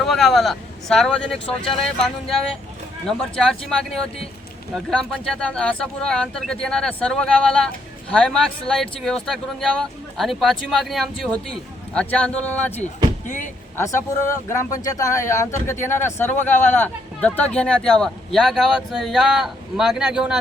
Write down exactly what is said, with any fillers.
सर्व गावाला सार्वजनिक शौचालय बांधून द्यावे। नंबर चारची मागणी होती ग्रामपंचायत आसापूर अंतर्गत येणाऱ्या सर्व गावाला हायमार्क्स लाईटची व्यवस्था करून द्यावा। आणि पाचवी मागणी आमची होती आजच्या आंदोलनाची की आसापूर ग्रामपंचायत अंतर्गत येणाऱ्या सर्व गावाला दत्तक घेण्यात यावा। या गावात या मागण्या घेऊन